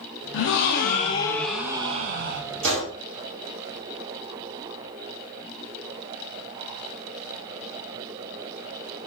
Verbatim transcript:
(no speech)